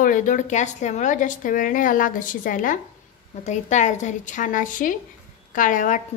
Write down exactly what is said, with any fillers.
कोवळे दोडके असल्यामुळे जास्त वेळ नाही लागत शिजायला। आता ही तयार झाली छान अशी काळ्या वाटण